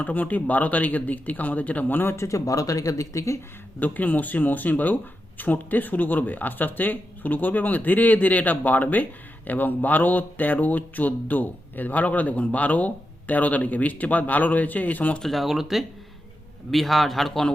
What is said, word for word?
মোটামুটি বারো তারিখের দিক থেকে আমাদের যেটা মনে হচ্ছে যে বারো তারিখের দিক থেকে দক্ষিণ পশ্চিম মৌসুমী বায়ু ছুটতে শুরু করবে, আস্তে আস্তে শুরু করবে এবং ধীরে ধীরে এটা বাড়বে এবং বারো তেরো চোদ্দো ভালো করে দেখুন বারো তেরো তারিখে বৃষ্টিপাত ভালো রয়েছে এই সমস্ত জায়গাগুলোতে, বিহার ঝাড়খণ্ড